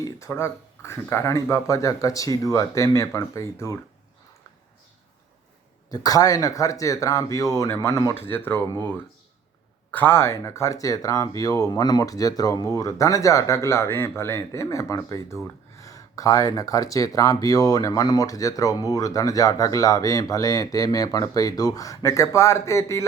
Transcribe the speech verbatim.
થોડાક કારાણી બાપા જા કચ્છી દુઆ તેમે પણ પઈ ધૂળ ખાય ને ખર્ચે ત્રાંભ્યો ને મનમુઠ જેતરો મૂર ખાય ને ખર્ચે ત્રાંભ્યો મનમુઠ જેતરો મૂર ધનજા ઢગલા વે ભલે તેમે પણ પઈ ધૂળ ખાય ને ખર્ચે ત્રાંભ્યો ને મનમુઠ જેતરો મૂર ધનજા ઢગલા વે ભલે તેમે પણ પઈ ધૂળ ને કે પાર તે ટીલા